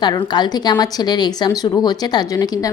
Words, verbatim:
কারণ কাল থেকে আমার ছেলের এক্সাম শুরু হচ্ছে, তার জন্য কিন্তু